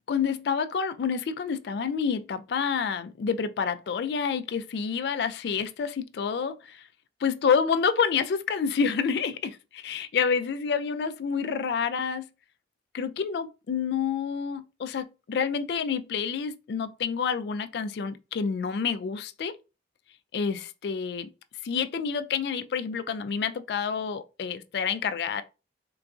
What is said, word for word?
Cuando estaba con bueno, es que cuando estaba en mi etapa de preparatoria y que sí iba a las fiestas y todo, pues todo el mundo ponía sus canciones y a veces sí había unas muy raras. Creo que no no, o sea, realmente en mi playlist no tengo alguna canción que no me guste. Este, sí he tenido que añadir, por ejemplo, cuando a mí me ha tocado estar encargada